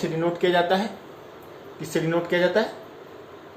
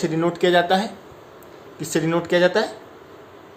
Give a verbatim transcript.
Denote किया जाता है, किससे डिनोट किया जाता है?